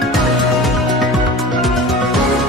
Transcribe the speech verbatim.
(no speech)